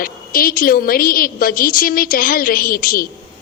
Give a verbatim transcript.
एक लोमड़ी एक बगीचे में टहल रही थी।